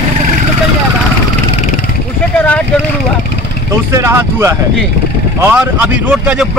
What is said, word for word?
निकल जाएगा, उससे तो राहत जरूर हुआ। तो उससे राहत हुआ है जी। और अभी रोड का जो